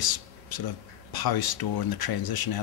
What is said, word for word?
sort of post or in the transition out